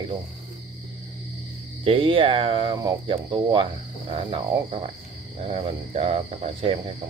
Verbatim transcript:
luôn, chỉ một vòng tua đã nổ các bạn. Mình cho các bạn xem cái